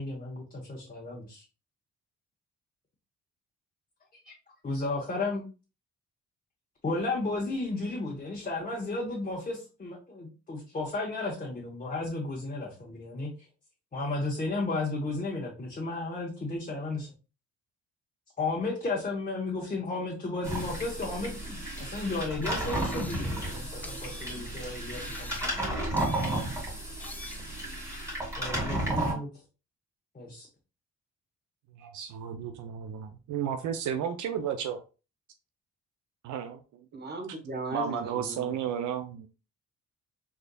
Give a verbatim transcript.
من گفتم شاید شهروند باشه. روز آخرم کلا بازی اینجوری بود، یعنی شهروند زیاد بود، مافیا با فرق نرفتن بیرون، با حذف گزینه رفتن بیرون. یعنی محمد حسینی هم با حذف گزینه میرفت، چون من عمل تو دک شهروند داشتم. حامد که اصلا میگفتیم حامد تو بازی مافیاست، که حامد اصلا یارگی خودش شد. مرسی. این مافیا سوم کی بود بچه‌ها؟ من محمد حسینی بود.